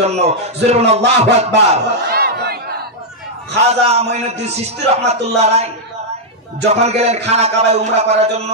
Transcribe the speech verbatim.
জন্য জোরে বলুন আল্লাহু আকবার। খাজা মঈনুদ্দিন চিশতি রাহমাতুল্লাহ আলাইহি যখন গেলেন খানা কাবায় উমরা করার জন্য